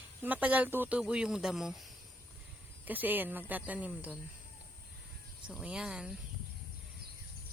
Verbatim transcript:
Matagal tutubo yung damo. Kasi ayan, magtatanim dun. So, ayan.